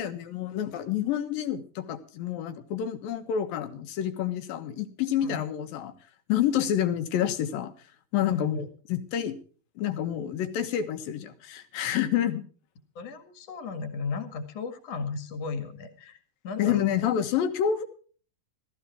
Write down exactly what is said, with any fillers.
だよね。もうなんか日本人とかってもうなんか子供の頃からの刷り込みでさ、もう一匹見たらもうさ、何としてでも見つけ出してさ、まあなんかもう絶対、なんかもう絶対成敗するじゃん。それもそうなんだけど、なんか恐怖感がすごいよね。なんだろう。でもね、多分その恐怖